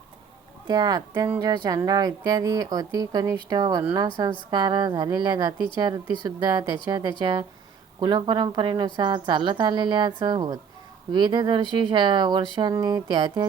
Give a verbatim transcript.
त्या अत्यंत चांडाळ इत्यादी अतिकनिष्ठ वर्णसंस्कार झालेल्या जातीच्या रीतीसुद्धा त्याच्या त्याच्या कुलपरंपरेनुसार चालत आलेल्याच होत. वेददर्शी वर्षांनी त्या त्या